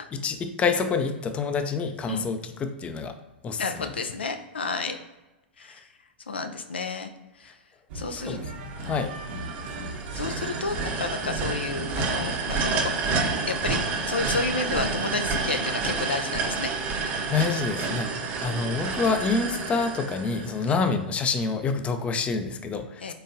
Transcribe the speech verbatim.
一, 一回そこに行った友達に感想を聞くっていうのがおすすめ、うん、そうですね。はい、そうなんですね。そうするはい、そうするとなんかそういうやっぱりそう、そういう面では友達付き合いっていうのは結構大事なんですね。大事ですね。あの僕はインスタとかにそのラーメンの写真をよく投稿してるんですけど、ええ